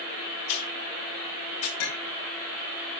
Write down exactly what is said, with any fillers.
(no speech)